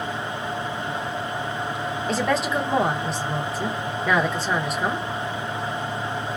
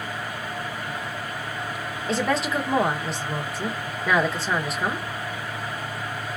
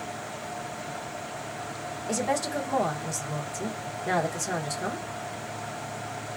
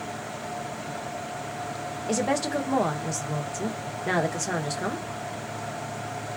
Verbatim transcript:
Is it best to cook more, Missus Morganson, now that Cassandra's come?